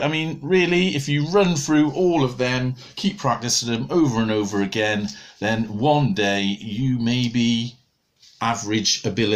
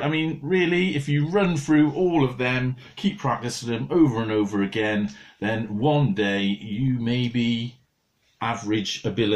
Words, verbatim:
I mean, really, if you run through all of them, keep practicing them over and over again, then one day you may be average ability.